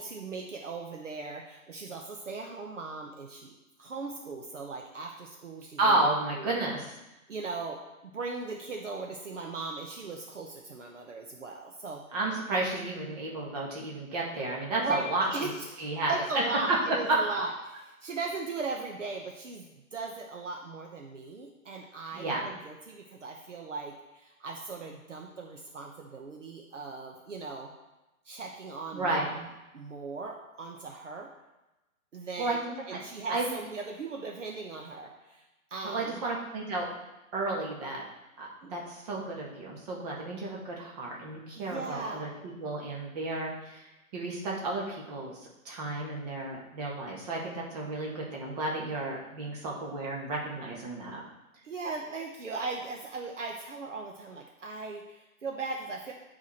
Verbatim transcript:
to make it over there. But she's also a stay-at-home mom, and she homeschools. So like after school, she's able Oh my to, goodness. you know, bring the kids over to see my mom, and she lives closer to my mother as well. So I'm surprised you're even able, though, to even get there. I mean, that's a right, lot to it's be it's a lot. It is a having. lot. She doesn't do it every day, but she does it a lot more than me, and I Yeah. feel guilty because I feel like I've sort of dumped the responsibility of, you know, checking on Right. them more onto her Well, I than, think and she has so I many other people depending on her. well, I just Um, wanna point out early that, uh, that's so good of you. I'm so glad. It means you have a good heart and you care about other yeah, people and their you respect other people's time and their their lives. So I think that's a really good thing. I'm glad that you're being self-aware and recognizing that. yeah. Thank you. I guess I, I tell her all the time, like I feel bad because I feel